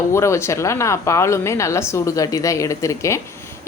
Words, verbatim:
ஊற வச்சிடலாம். நான் பாலுமே நல்லா சூடு காட்டி தான் எடுத்திருக்கேன்.